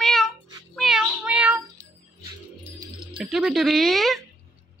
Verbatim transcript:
Meow, meow, meow. Betul betul.